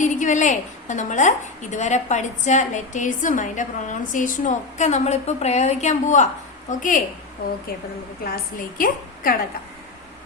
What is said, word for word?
ഇരിക്കുമല്ലേ. അപ്പൊ നമ്മള് ഇതുവരെ പഠിച്ച ലെറ്റേഴ്സും അതിന്റെ പ്രൊനൗൺസിയേഷനും ഒക്കെ നമ്മളിപ്പോ പ്രയോഗിക്കാൻ പോവാ. ഓക്കെ ഓക്കെ അപ്പൊ നമുക്ക് ക്ലാസ്സിലേക്ക് കടക്കാം.